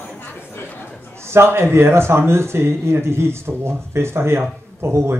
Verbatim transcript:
Så er vi er der samlet til en af de helt store fester her på H M.